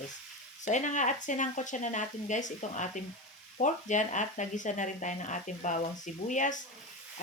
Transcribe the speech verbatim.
So, ayun na nga at sinangkot siya na natin guys itong ating pork dyan at nagisa na rin tayo ng ating bawang sibuyas.